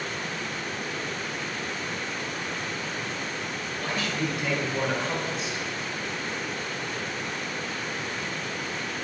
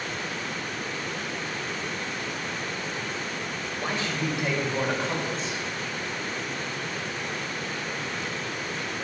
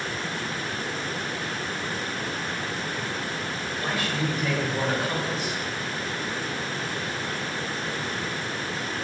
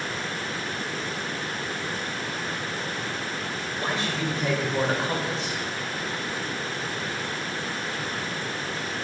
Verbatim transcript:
Why should we be taken for an accomplice?